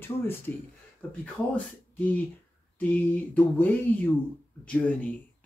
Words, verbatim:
touristy, but because the the the way you journey,